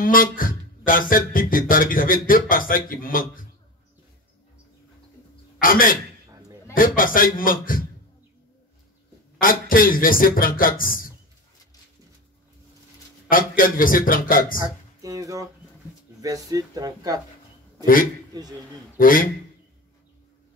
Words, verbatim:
manque dans cette Bible de Barnabas. Il y avait deux passages qui manquent. Amen. Amen. Deux passages manquent. Acte quinze, verset trente-quatre. Acte quinze, verset trente-quatre. Acte quinze, verset trente-quatre. Oui. Et je lis. Oui.